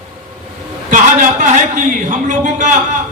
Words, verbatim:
कहा जाता है कि हम लोगों का